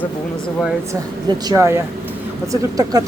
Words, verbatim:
Забув, називається, для чая. Оце тут така